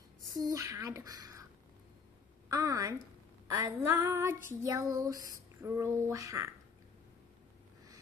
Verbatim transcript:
He had on a large yellow straw hat.